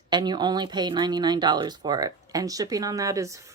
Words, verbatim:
and you only pay ninety-nine dollars for it. And shipping on that is